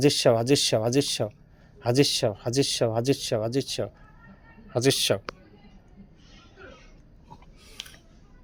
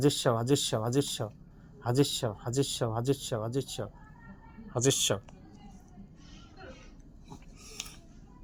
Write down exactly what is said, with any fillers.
হাজির শাহ হাজির শাহ হাজির শাহ হাজির শাহ হাজির শাহ হাজির শাহ হাজির শাহ হাজির শাহ